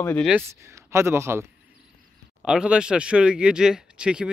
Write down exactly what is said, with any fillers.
devam edeceğiz. Hadi bakalım. Arkadaşlar şöyle gece çekimi